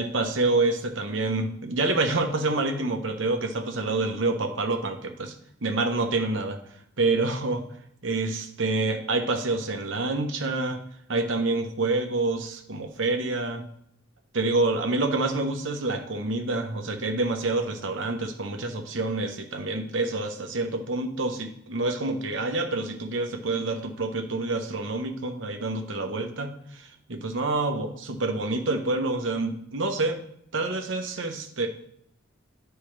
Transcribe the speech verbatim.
El paseo este también, ya le iba a llamar paseo marítimo, pero te digo que está pues al lado del río Papaloapan, que pues de mar no tiene nada, pero este, hay paseos en lancha, hay también juegos como feria. Te digo, a mí lo que más me gusta es la comida, o sea que hay demasiados restaurantes con muchas opciones y también eso hasta cierto punto, si, no es como que haya, pero si tú quieres te puedes dar tu propio tour gastronómico ahí dándote la vuelta. Y pues no, súper bonito el pueblo, o sea, no sé, tal vez es este,